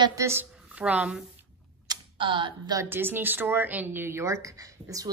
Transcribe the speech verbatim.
Get this from uh, the Disney store in New York. This was